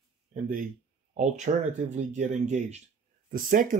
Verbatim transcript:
and they alternatively get engaged. The second